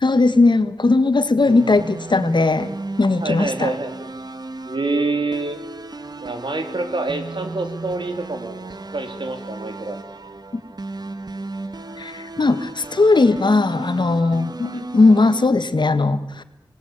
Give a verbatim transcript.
そうですね、もう子供がすごい見たいって言ってたので、見に行はいはいはいきました。はい。ええー、いや、マイクラか。え、ちゃんとストーリーとかもしっかりしてました、マイクラ。まあ、ストーリーは、あの、うんまあそうですね、あの、